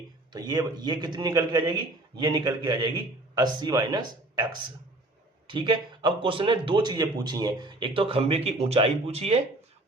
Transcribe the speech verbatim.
तो ये ये कितनी निकल के आ जाएगी, ये निकल के आ जाएगी अस्सी माइनस एक्स। ठीक है, अब क्वेश्चन ने दो चीजें पूछी हैं, एक तो खंबे की ऊंचाई पूछी है